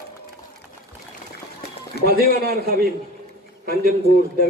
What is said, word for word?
Waziwanar Khabil, Hanjanpur.